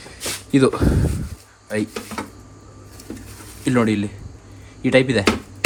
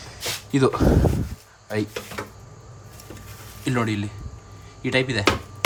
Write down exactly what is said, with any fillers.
ಇದು ಐ ಇಲ್ಲಿ ನೋಡಿ, ಇಲ್ಲಿ ಈ ಟೈಪ್ ಇದೆ.